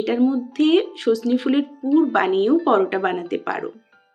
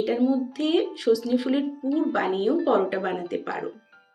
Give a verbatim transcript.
এটার মধ্যে সজনে ফুলের পুর বানিয়েও পরোটা বানাতে পারো।